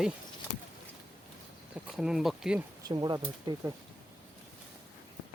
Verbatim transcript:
खणून बघतील चिंबोडा भेटते का.